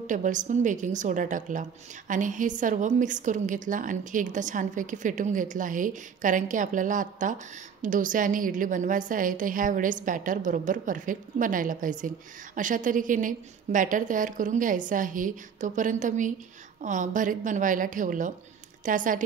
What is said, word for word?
Tablespoon baking सोडा टाकला आणि हे सर्व मिक्स करून घेतला. आणखी एकदा छानपैकी फेटून घेतलं आहे, कारण की आपल्याला आत्ता डोसे आणि इडली बनवायचं आहे, तर ह्या वेळेस बॅटर बरोबर परफेक्ट बनायला पाहिजे. अशा तरीकेने बॅटर तयार करून घ्यायचं आहे. तोपर्यंत मी भरीत बनवायला ठेवलं. त्यासाठी